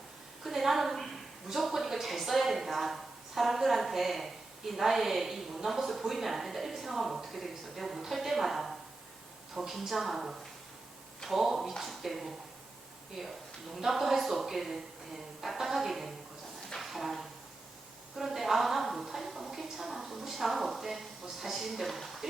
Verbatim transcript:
근데 나는 무조건 이걸 잘 써야 된다. 사람들한테 이 나의 이 못난 모습을 보이면 안 된다. 이렇게 생각하면 어떻게 되겠어? 내가 못할 때마다 더 긴장하고 더 위축되고 농담도 할 수 없게 된, 딱딱하게 되는 거잖아요. 사람이. 그런데 아, 난 못하니까 뭐 괜찮아. 좀 무시하면 어때? 뭐 사실인데 뭐.